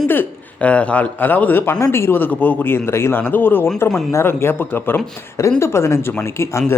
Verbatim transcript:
ரெண்டு கால் அதாவது பன்னெண்டு இருபதுக்கு போகக்கூடிய இந்த ரயிலானது ஒரு ஒன்றரை மணி நேரம் கேப்புக்கு அப்புறம் ரெண்டு பதினஞ்சு மணிக்கு அங்கே